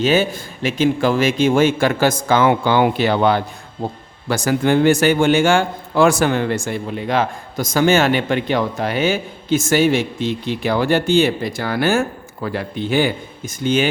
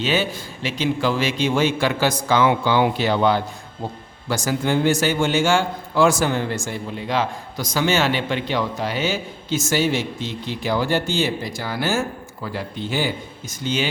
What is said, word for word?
है, लेकिन कौवे की वही कर्कश काँव काँव की आवाज़, वो बसंत में भी वैसा ही बोलेगा और समय में वैसा ही बोलेगा। तो समय आने पर क्या होता है कि सही व्यक्ति की क्या हो जाती है, पहचान हो जाती है। इसलिए